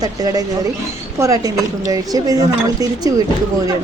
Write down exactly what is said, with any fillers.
തട്ടുകട കയറി പൊറാട്ടയും ബീഫും കഴിച്ച് പിന്നെ നമ്മൾ തിരിച്ച് വീട്ടിൽ പോവുകയാണ്.